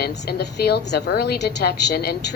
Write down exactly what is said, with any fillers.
in the fields of early detection and